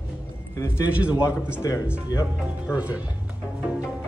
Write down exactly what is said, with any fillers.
And then finishes and walk up the stairs. Yep, perfect.